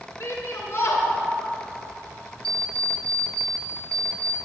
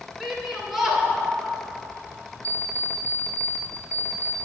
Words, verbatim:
(no speech)